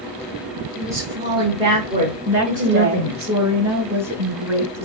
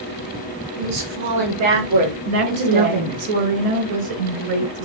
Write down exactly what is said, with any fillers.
It's falling backward, not into nothingness. Florino was in great